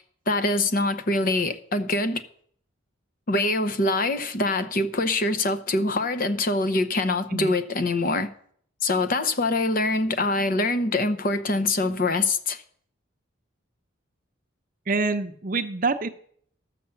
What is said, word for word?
That is not really a good way of life, that you push yourself too hard until you cannot do it anymore. So that's what I learned. I learned the importance of rest. And with that, it